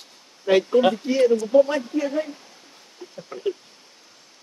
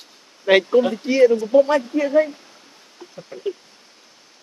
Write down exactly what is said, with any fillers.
này công chia đừng có bông anh chia đây